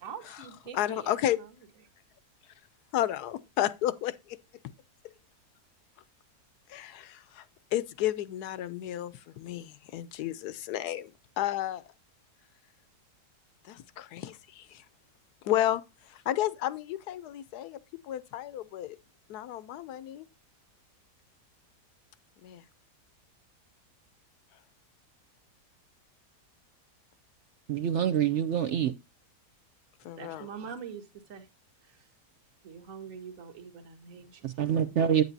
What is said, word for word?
I'll keep I don't. picking. Okay, hold on. It's giving not a meal for me in Jesus' name. Uh, that's crazy. Well, I guess I mean you can't really say people entitled, but not on my money, man. If you hungry, you gonna eat. For That's real. what my mama used to say. You hungry, you gonna eat when I made you. That's what I'm gonna tell you.